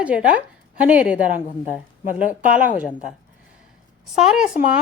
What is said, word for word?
ਜਿਹੜਾ ਹਨੇਰੇ ਦਾ ਰੰਗ ਹੁੰਦਾ ਹੈ, ਮਤਲਬ ਕਾਲਾ ਹੋ ਜਾਂਦਾ। ਸਾਰੇ ਸਮਾਨ